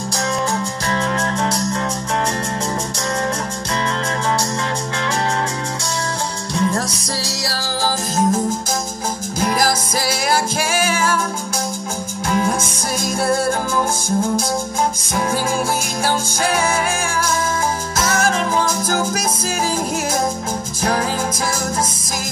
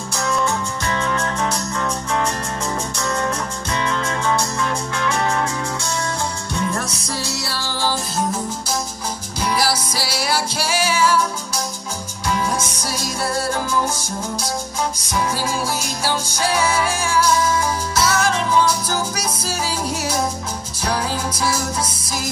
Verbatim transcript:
Need I say I love you? Need I say I care? Need I say that emotions something we don't share? I don't want to be sitting here trying to deceive